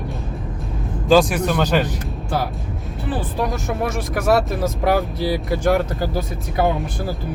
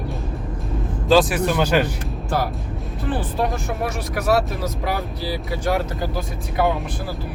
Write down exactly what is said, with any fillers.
Досить сумасшедший. Так. Ну, з того, що можу сказати, насправді Каджар така досить цікава машина, тому